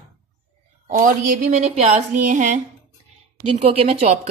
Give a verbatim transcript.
और ये भी मैंने प्याज लिए हैं जिनको कि मैं चॉप